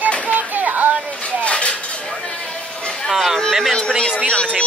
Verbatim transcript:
Uh, Man Man's putting his feet on the table.